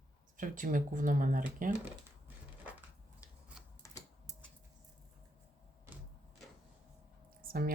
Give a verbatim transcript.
Sprawdzimy główną energię.